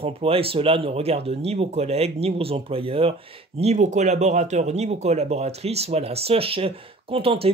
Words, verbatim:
emploi et cela ne regarde ni vos collègues, ni vos employeurs, ni vos collaborateurs, ni vos collaboratrices. Voilà, sachez, contentez-vous.